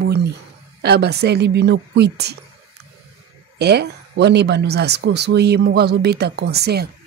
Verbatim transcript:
boni abaseli bino kwiti eh wane banoza sko so ye moko azobeta concert